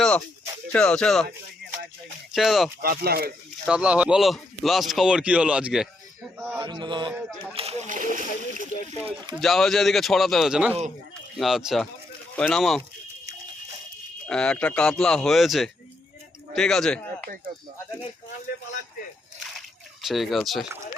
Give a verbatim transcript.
ছেড়ে দাও ছেড়ে দাও ছেড়ে দাও কাতলা বলো লাস্ট খবর কি হলো আজকে? যা হয়েছে এদিকে ছড়াতে হয়েছে না? আচ্ছা ওই নামাও, একটা কাতলা হয়েছে। ঠিক আছে ঠিক আছে।